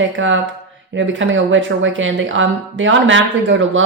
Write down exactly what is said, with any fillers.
pick up, you know, becoming a witch or Wiccan, they um they automatically go to love